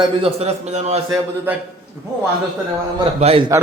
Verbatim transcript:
બીજો સરસ મજાનો આ છે બધું હું વાંધો તને મારા ભાઈ